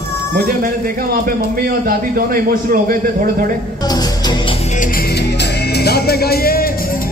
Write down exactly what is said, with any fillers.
मुझे मैंने देखा वहाँ पे मम्मी और दादी दोनों इमोशनल हो गए थे थोड़े थोड़े। साथ में गाइए।